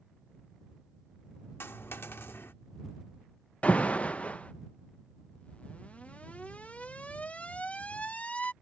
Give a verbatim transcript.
(no speech)